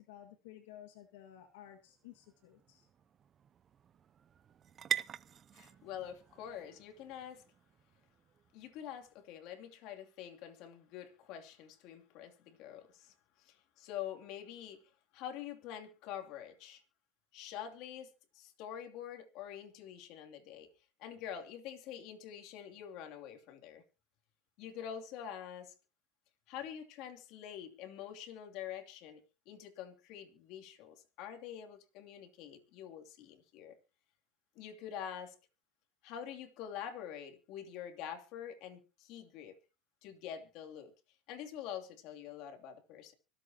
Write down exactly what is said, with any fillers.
about the pretty girls at the Arts Institute. Well, of course, you can ask. You could ask, okay, let me try to think on some good questions to impress the girls. So maybe, how do you plan coverage? Shot list, storyboard, or intuition on the day? And girl, if they say intuition, you run away from there. You could also ask, how do you translate emotional direction into concrete visuals? Are they able to communicate? You will see in here. You could ask, how do you collaborate with your gaffer and key grip to get the look? And this will also tell you a lot about the person.